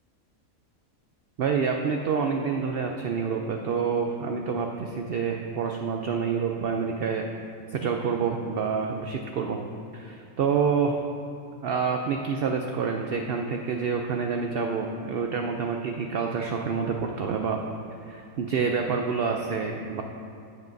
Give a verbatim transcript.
ভাই, আপনি তো অনেকদিন ধরে আছেন ইউরোপে। তো আমি তো ভাবতেছি যে পড়াশোনার জন্য ইউরোপ বা আমেরিকায় সেটেল করব বা শিফট করব। তো আহ, আপনি কি সাজেস্ট করেন যে এখান থেকে যে ওখানে যে আমি যাব, ওইটার মধ্যে আমার কি কি কালচার শখের মধ্যে পড়তে হবে, বা যে ব্যাপারগুলো আছে